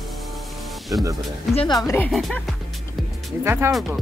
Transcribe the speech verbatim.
Dzień dobry. Dzień dobry. Is that our boat?